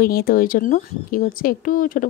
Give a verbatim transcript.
নি, তো ওই জন্য কী করছে একটু ছোটো